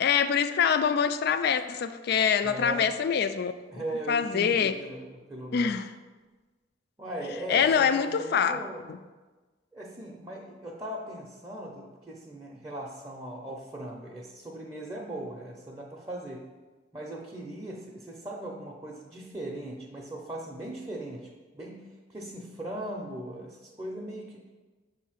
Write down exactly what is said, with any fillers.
É, por isso que fala bombom de travessa, porque é na travessa mesmo. É, eu entendi Fazer. pelo, pelo menos. Uai, é, É, não, é muito eu fácil. tô. É assim, mas eu tava pensando, porque assim, né, em relação ao, ao frango, essa sobremesa é boa, essa dá para fazer. Mas eu queria, c- você sabe alguma coisa diferente, mas se eu faço bem diferente, bem, porque assim, frango, essas coisas meio que.